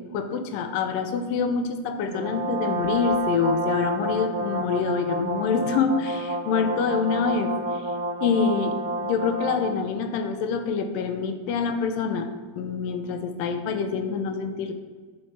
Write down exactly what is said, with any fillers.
Juepucha, ¿habrá sufrido mucho esta persona antes de morirse? ¿O se habrá morido, morido, digamos, muerto, muerto de una vez? Y yo creo que la adrenalina tal vez es lo que le permite a la persona, mientras está ahí falleciendo, no sentir